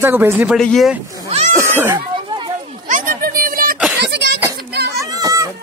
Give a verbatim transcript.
को भेजनी पड़ेगी है।